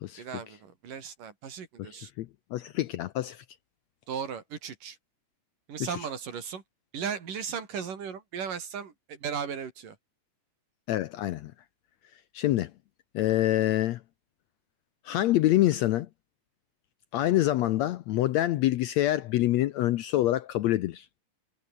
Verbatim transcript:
Bir daha bir Pasifik. bilirsin abi. Pasifik mi diyorsun? Pasifik. Pasifik ya Pasifik. Doğru. üç üç. Şimdi sen Üç üç. bana soruyorsun. Biler, bilirsem kazanıyorum. Bilemezsem e, berabere bitiyor. Evet aynen öyle. Şimdi eee, hangi bilim insanı aynı zamanda modern bilgisayar biliminin öncüsü olarak kabul edilir?